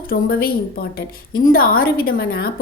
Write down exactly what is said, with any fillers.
ரொம்பவே இம்பார்ட்டன்ட். இந்த ஆறு விதமான ஆப்